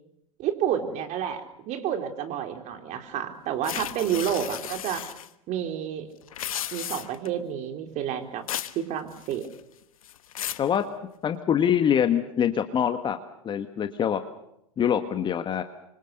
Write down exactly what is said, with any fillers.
ญี่ปุ่นเนี่ยแหละญี่ปุ่นอาจจะบ่อยหน่อยอะค่ะแต่ว่าถ้าเป็นยุโรปอะก็จะมีมีสองประเทศนี้มีฟินแลนด์กับที่ฝรั่งเศสแต่ว่านั้นคุณลี่เรียนเรียนจบนอกหรือเปล่าเลยเลยเที่ยวแบบยุโรปคนเดียวได้